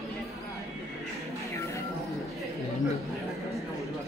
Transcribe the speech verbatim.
(no speech)